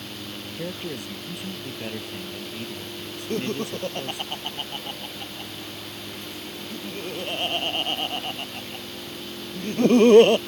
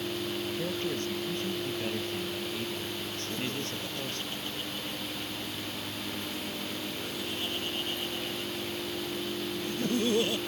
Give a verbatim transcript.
Character is an infinitely better thing than eight workers, and it is a force. Ha ha ha ha!